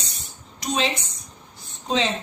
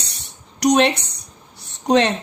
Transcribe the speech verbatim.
to x square